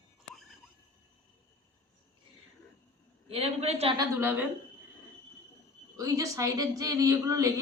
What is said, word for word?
এরকম করে চাটা দুলাবেন। ওই যে সাইডের যে ইয়েগুলো লেগে